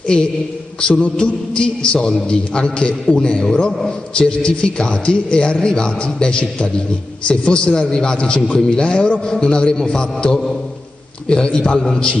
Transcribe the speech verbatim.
e sono tutti soldi, anche un euro, certificati e arrivati dai cittadini. Se fossero arrivati cinquemila euro non avremmo fatto eh, i palloncini.